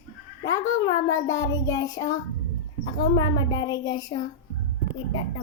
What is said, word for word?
Ako mama dari guys, oh. Ako mama dari guys, oh. Kita